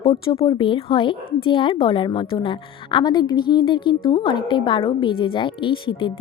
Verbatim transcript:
কাপড় চোপড় বের হয় যে আর বলার মতো না। আমাদের গৃহিণীদের কিন্তু অনেকটাই বারো বেজে যায় এই শীতের